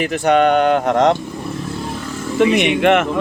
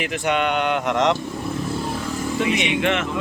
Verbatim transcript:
Dito sa harap, tumiga.